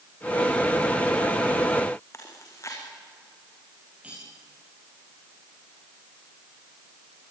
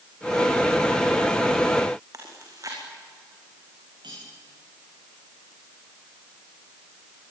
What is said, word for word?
(no speech)